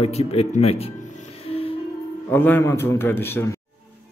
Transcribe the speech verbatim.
takip etmek. Allah'a emanet olun kardeşlerim.